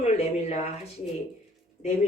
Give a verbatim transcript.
내밀라 하시니 내밀